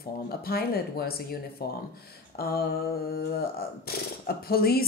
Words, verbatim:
A pilot wears a uniform. Uh, a police